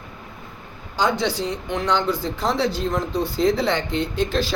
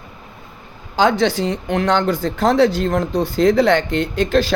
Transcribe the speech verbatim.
ਅੱਜ ਅਸੀਂ ਉਹਨਾਂ ਗੁਰਸਿੱਖਾਂ ਦੇ ਜੀਵਨ ਤੋਂ ਸੇਧ ਲੈ ਕੇ ਇੱਕ